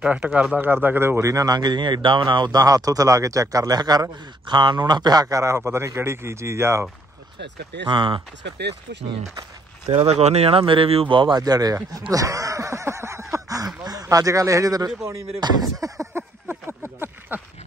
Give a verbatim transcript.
test ਕਰਦਾ ਕਰਦਾ ਕਿਤੇ ਹੋਰ ਹੀ ਨਾ ਲੰਘ ਜੀ ਐਡਾ ਨਾ ਉਦਾਂ ਹੱਥ ਹੁੱਥ ਲਾ ਕੇ ਚੈੱਕ ਕਰ ਲਿਆ ਕਰ ਖਾਣ ਨੂੰ ਨਾ ਪਿਆ ਕਰ ਪਤਾ ਨਹੀਂ ਕਿਹੜੀ ਕੀ ਚੀਜ਼ ਆ ਉਹ ਹਾਂ ਤੇਰਾ ਤਾਂ ਕੁਛ ਨਹੀਂ ਜਾਣਾ ਮੇਰੇ ਵਿਊ ਬਹੁਤ ਵੱਧ ਜਾਣੇ ਆ ਅੱਜ ਕੱਲ ਇਹ ਜਿਹੇ